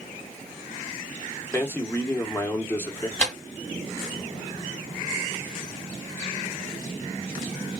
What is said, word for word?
Fancy reading of my own dissertation.